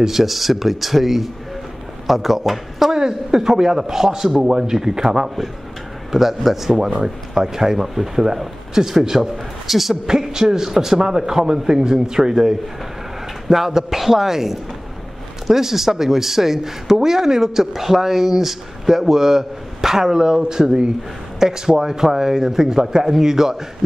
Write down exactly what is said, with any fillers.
is just simply T, I've got one. I mean, there's, there's probably other possible ones you could come up with, but that, that's the one I, I came up with for that one. Just to finish off, just some pictures of some other common things in three D. Now, the plane. This is something we've seen, but we only looked at planes that were parallel to the X Y plane and things like that, and you got